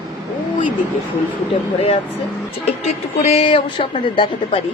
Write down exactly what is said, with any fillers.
ওই দিকে ফুল ফুটে ভরে আছে। একটু একটু করে অবশ্য আপনাদের দেখাতে পারি।